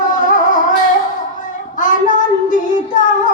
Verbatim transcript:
আনন্দিত